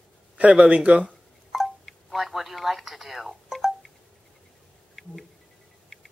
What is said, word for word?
Hey, Vavinko. What would you like to do?